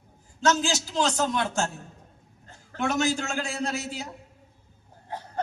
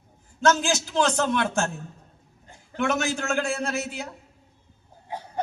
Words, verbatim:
ನಮ್ಗೆ ಎಷ್ಟು ಮೋಸ ಮಾಡ್ತಾರೆ ನೋಡಮ್ಮ. ಇದ್ರೊಳಗಡೆ ಏನಾರ ಇದೆಯಾ?